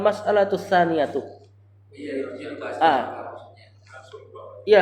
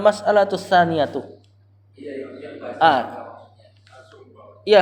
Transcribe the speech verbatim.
Mas'alatus tsaniyatu. Ah.